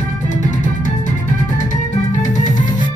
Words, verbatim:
(no speech)